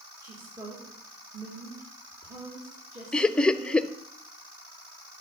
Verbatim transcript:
She spoke, moved, posed, gesticulated.